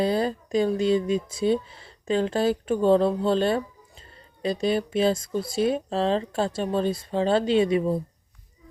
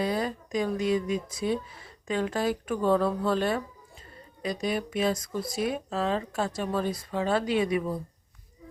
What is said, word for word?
তেল দিয়ে দিচ্ছি। তেলটা একটু গরম হলে এতে পেঁয়াজ কুচি আর কাঁচামরিচ ফাড়া দিয়ে দিব।